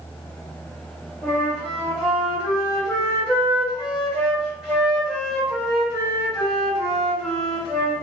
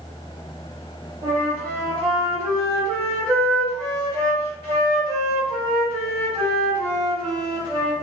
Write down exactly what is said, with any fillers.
(no speech)